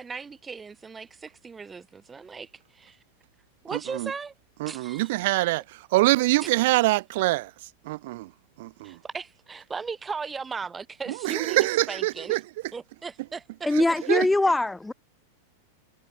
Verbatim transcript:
ninety cadence and like sixty resistance. And I'm like, what Mm-mm. you say? Mm-mm. You can have that. Olivia, you can have that class. Mm-mm. Mm-mm. Like, let me call your mama because you need spanking. And yet here you are.